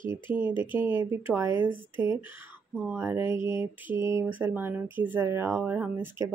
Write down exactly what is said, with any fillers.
की थी। ये देखें, ये भी टॉयज़ थे और ये थी मुसलमानों की ज़र्रा, और हम इसके